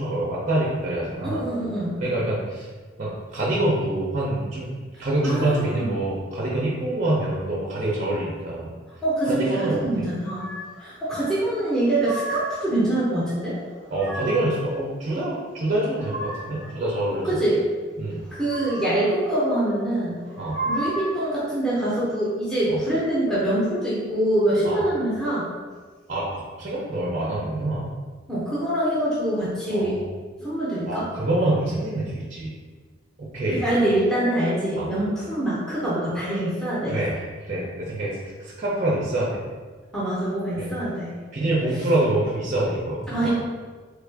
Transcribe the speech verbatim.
어 왔다리 갔다리 하잖아. 음음음. 내가 약간 난 가디건도 한 좀 가격 중반 좀 있는 아. 거 가디건 이쁜 거 하면 너무 가디건 잘 어울리니까 어 그래서 가디건으로 가디건 음. 괜찮다. 어 가디건 얘기하니까 스카프도 괜찮을 것 같은데? 어 가디건이랑 스카프 어 둘 다 둘 다 해줘도 될 것 같은데? 둘 다 잘 어울려서. 그지? 음. 그 얇은 거로 하면은 어. 루이비통 같은 데 가서도 이제 어. 브랜드니까 명품도 있고 몇십만 어. 원이면 사. 아 생각보다 얼마 안 하는구나. 어 그거랑 해 가지고 같이 어. 선물 아 드릴까? 그거만 우리 상견례 주겠지. 오케이. 아 근데 일단은 알지? 어. 명품 마크가 뭐가 달려 있어야 돼. 그래, 그래. 내 생각에 스 스카프라도 있어야 돼. 아 맞아. 뭐가 네. 있어야 돼. 비닐 봉투라도 명품 있어야 돼 이거. 아이